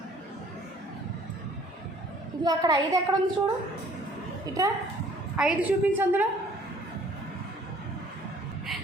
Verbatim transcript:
ఇది అక్కడ ఐదు ఎక్కడ ఉంది చూడు, ఇట్లా ఐదు చూపించు అందులో.